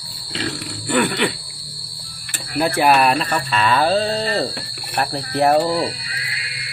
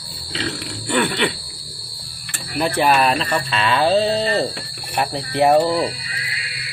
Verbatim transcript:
น่าจะนักเขาผาเออพักในเตียว